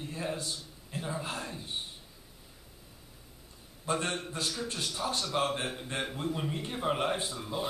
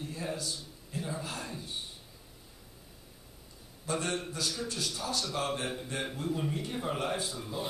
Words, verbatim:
He has in our lives. But the, the scriptures talks about that, that we, when we give our lives to the Lord,